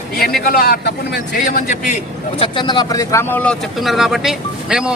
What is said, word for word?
ఈ ఎన్నికల్లో ఆ తప్పును మేము చేయమని చెప్పి స్వచ్ఛందంగా ప్రతి గ్రామంలో చెప్తున్నారు కాబట్టి మేము